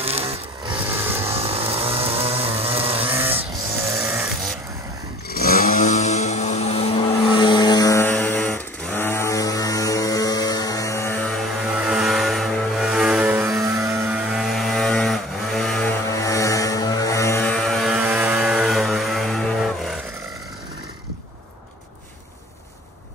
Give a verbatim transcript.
(no speech)